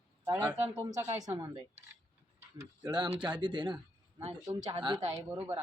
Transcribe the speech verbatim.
तळ्याचा तुमचा काय संबंध आहे? तळ आमच्या हद्दीत आहे ना. नाही तुमच्या हद्दीत आहे बरोबर.